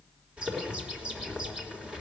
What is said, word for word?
(no speech)